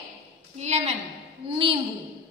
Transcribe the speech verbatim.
Lemon नींबू।